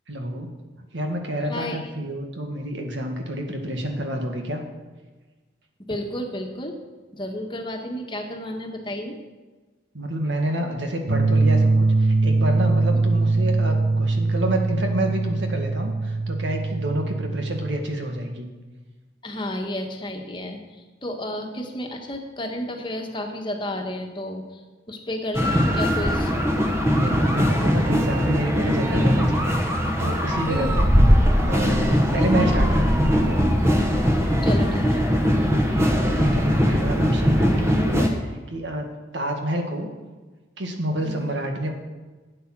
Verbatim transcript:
Hello. यार मैं कह रहा था अगर हाय। फ्री हो तो मेरी एग्जाम की थोड़ी प्रिपरेशन करवा दोगे क्या? बिल्कुल बिल्कुल, जरूर करवा देंगे। क्या करवाना है बताइए। मतलब मैंने ना जैसे पढ़ तो लिया है सब कुछ। एक बार ना मतलब तुम मुझसे क्वेश्चन कर लो, मैं इनफैक्ट मैं भी तुमसे कर लेता हूँ। तो क्या है कि दोनों की प्रिपरेशन थोड़ी अच्छी से हो जाएगी। हाँ, ये अच्छा आइडिया है। तो अ, किस में अच्छा, करंट अफेयर्स काफी ज्यादा आ रहे हैं तो उस पे कर लें या क्विज। मेरे हिसाब से मेरी तरफ से इजी होना चाहिए, तो इसी पे करते हैं। और पहले मैं स्टार्ट करता हूँ। चलो ठीक है। ठीक है, पहला क्वेश्चन है कि कि अ, ताजमहल को किस मुगल सम्राट ने